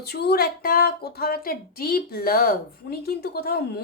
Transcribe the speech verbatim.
প্রচুর একটা কোথাও একটা ডিপ লাভ, উনি কিন্তু কোথাও